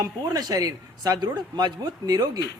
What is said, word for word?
संपूर्ण शरीर सदृढ़, मजबूत, निरोगी